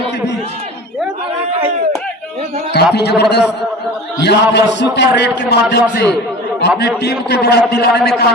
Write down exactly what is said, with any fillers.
काफी जबरदस्त यहाँ पर सुपर रेट के माध्यम से अपनी टीम को बढ़त दिलाने में